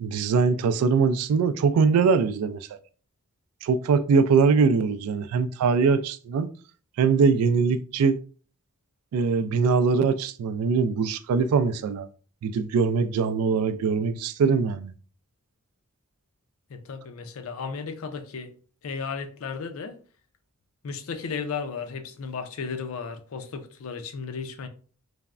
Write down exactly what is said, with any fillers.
dizayn, tasarım açısından çok öndeler bizde mesela. Çok farklı yapılar görüyoruz yani hem tarihi açısından hem de yenilikçi e, binaları açısından. Ne bileyim Burj Khalifa mesela. Gidip görmek, canlı olarak görmek isterim yani. E tabii mesela Amerika'daki eyaletlerde de müstakil evler var. Hepsinin bahçeleri var, posta kutuları, çimleri içmek